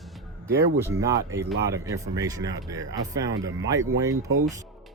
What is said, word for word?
there was not a lot of information out there. I found a Mike Wang post